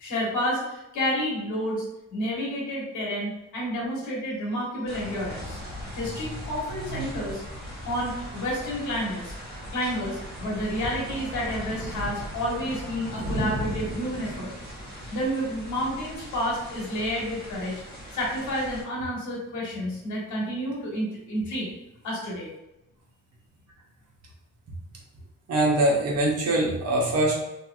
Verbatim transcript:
Sherpas carried loads, navigated terrain, and demonstrated remarkable endurance. History often centers on Western climbers, climbers, but the reality is that Everest has always been a collaborative human effort. The m- mountain's past is layered with courage, sacrifice, and unanswered questions that continue to int- intrigue us today. And the eventual uh, first